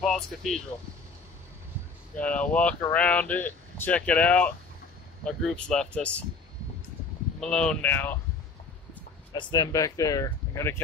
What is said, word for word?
Falls Cathedral. Gonna walk around it, check it out. My group's left us. I'm alone now. That's them back there. I gotta